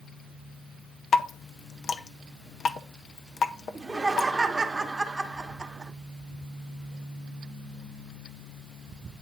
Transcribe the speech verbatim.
(no speech)